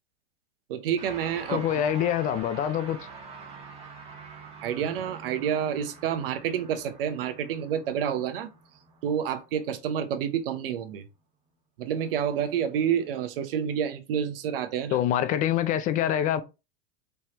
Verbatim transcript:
तो ठीक है, मैं तो अब कोई आइडिया है तो आप बता दो कुछ। आइडिया ना, आइडिया इसका मार्केटिंग कर सकते हैं। मार्केटिंग अगर तगड़ा होगा ना, तो आपके कस्टमर कभी भी कम नहीं होंगे। मतलब में क्या होगा कि अभी सोशल मीडिया इन्फ्लुएंसर आते हैं ना। तो मार्केटिंग में कैसे क्या रहेगा?